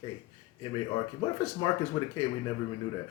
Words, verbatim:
A M A R K. What if it's Marcus with a K? We never even knew that.